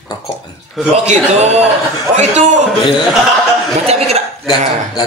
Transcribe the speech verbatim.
rokok. Oh gitu. Oh itu. Iya. Berarti tapi kena gacor.